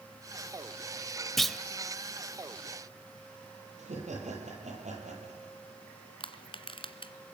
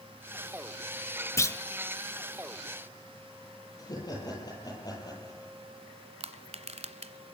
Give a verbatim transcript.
(no speech)